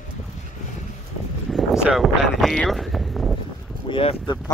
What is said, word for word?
So, and here we have the